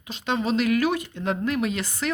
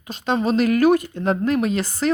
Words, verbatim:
Тож там вони лють, і над ними є сила.